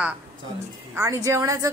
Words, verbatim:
आणि जेवणाचं